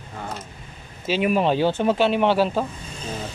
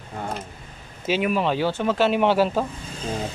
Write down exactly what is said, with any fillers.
Ah. Yan yung mga yun. So magkano yung mga ganito? Ah,